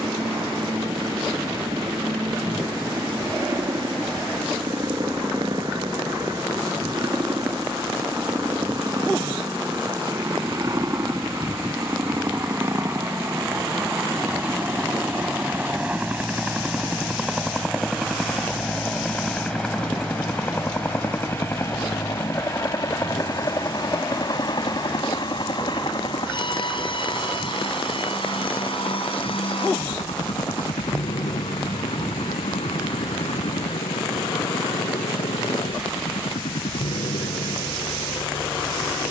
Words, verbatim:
(no speech)